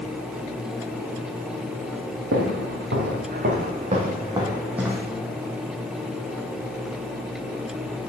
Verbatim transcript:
(no speech)